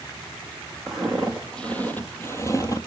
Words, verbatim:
(no speech)